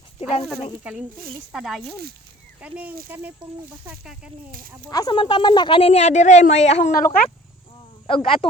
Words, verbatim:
Tiran ko lagi kalimti lista dayon. Kaning kani pong basa ka kani abot. Asa man taman na kani ni adire may ahong nalukat? Oh. Og ato